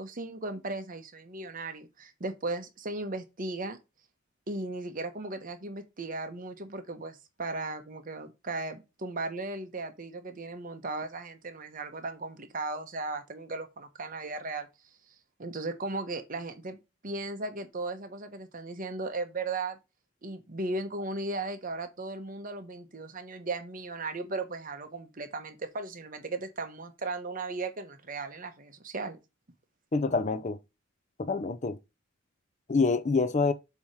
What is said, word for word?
cinco empresas y soy millonario. Después se investiga y ni siquiera como que tenga que investigar mucho porque pues para como que caer, tumbarle el teatrito que tienen montado a esa gente no es algo tan complicado, o sea, basta con que los conozcan en la vida real. Entonces como que la gente piensa que toda esa cosa que te están diciendo es verdad y viven con una idea de que ahora todo el mundo a los veintidós años ya es millonario, pero pues es algo completamente falso, simplemente que te están mostrando una vida que no es real en las redes sociales. Sí, totalmente, totalmente. Y, y eso es